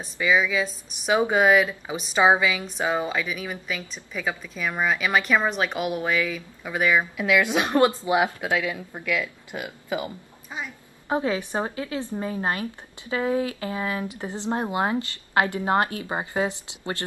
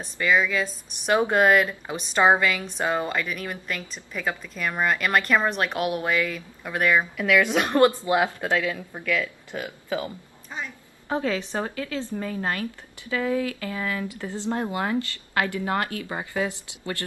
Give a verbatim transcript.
asparagus. So good. I was starving, so I didn't even think to pick up the camera. And my camera's like all the way over there. And there's what's left that I didn't forget to film. Hi. Okay, so it is May ninth today, and this is my lunch. I did not eat breakfast, which is